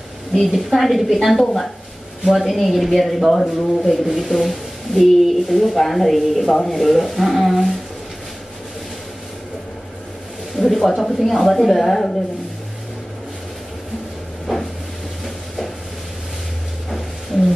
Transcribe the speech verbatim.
Di, kan ada jepitan tuh nggak buat ini, jadi biar di bawah dulu kayak gitu-gitu. Di itu dulu kan, dari bawahnya dulu. Uh -uh. Udah dikocok itunya obatnya. Udah, udah. Hmm.